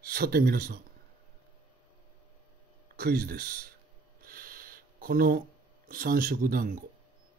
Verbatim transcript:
さて皆さん、クイズです。この三色団子、